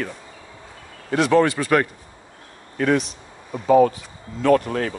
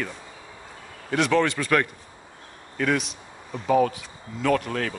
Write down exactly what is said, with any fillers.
It is Boris' perspective. It is about not label.